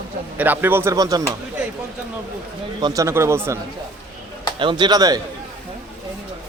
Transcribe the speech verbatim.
এটা আপনি বলছেন পঞ্চান্ন পঞ্চান্ন করে বলছেন, এখন যেটা দেয়